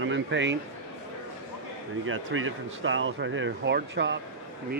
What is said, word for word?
I'm in paint. And you got three different styles right here. Hard chop, medium.